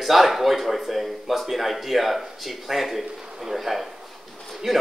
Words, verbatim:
Exotic boy toy thing must be an idea she planted in your head.